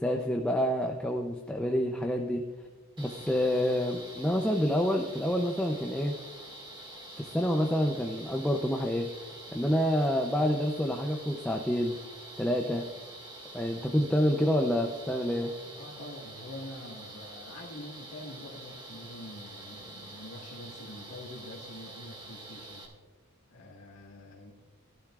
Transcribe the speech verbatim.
اسافر بقى، اكون مستقبلي، الحاجات دي. بس آه، انا مثلا بالاول في الاول مثلا كان ايه، في الثانوي مثلا كان اكبر طموحي ايه، ان انا بعد درس ولا حاجه اخد ساعتين ثلاثه. انت كنت بتعمل كده ولا بتعمل ايه؟ اه طبعا هو انا ب- عادي ممكن فعلا في وقت اخد مثلا يعني ما اروحش مثلا طالب درس مثلا بلاي ستيشن. آه